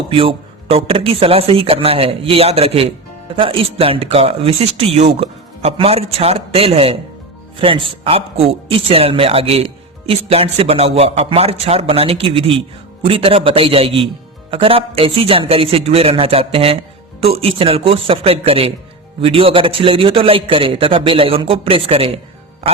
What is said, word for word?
उपयोग डॉक्टर की सलाह से ही करना है, ये याद रखें। तथा इस प्लांट का विशिष्ट योग अपमार्ग क्षार तेल है। फ्रेंड्स, आपको इस चैनल में आगे इस प्लांट से बना हुआ अपमार्ग क्षार बनाने की विधि पूरी तरह बताई जाएगी। अगर आप ऐसी जानकारी से जुड़े रहना चाहते हैं तो इस चैनल को सब्सक्राइब करें। वीडियो अगर अच्छी लग रही हो तो लाइक करें तथा बेल आइकन को प्रेस करें।